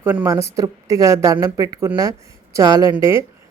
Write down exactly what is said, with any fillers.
కొన్ని మనస్తృప్తిగా దండం పెట్టుకున్న చాలండి.